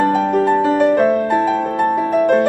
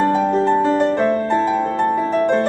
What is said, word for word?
(no speech)